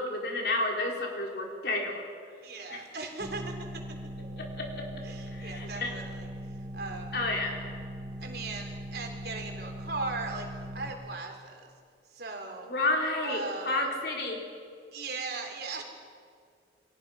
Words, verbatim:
within an hour, those suckers were down. Yeah. Yeah, definitely. Um, oh, yeah. I mean, and getting into a car, like, I have glasses, so... Right, uh, Fox City. Yeah, yeah.